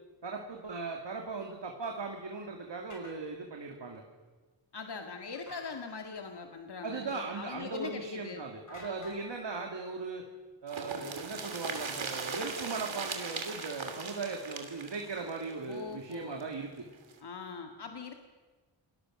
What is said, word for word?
தரப்பு தரப்பை வந்து தப்பா காமிக்கணும்ன்றதுக்காக ஒரு இது பண்ணிருப்பாங்க. அதான் அதான் எதுக்காக அந்த மாதிரி அவங்க பண்றாங்க? அதுதான் அந்த ஒரு விஷயம் தான். அது அது என்னன்னா அது ஒரு என்ன சொல்லுவாங்க, எதிர்ப்பு மனப்பான்மை வந்து இந்த சமுதாயத்துல வந்து விதைக்கிற மாதிரி ஒரு விஷயமா தான் இருக்கு. ஆ அப்படி இருக்கு.